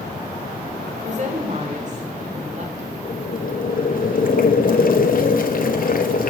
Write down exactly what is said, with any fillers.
Is that noise?